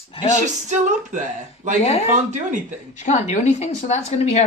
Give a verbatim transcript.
Is she still up there? Like, yeah. You can't do anything? She can't do anything, so that's going to be her